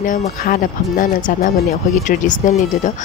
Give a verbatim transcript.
na makha da phamna na chana bane khoi gi traditional ni do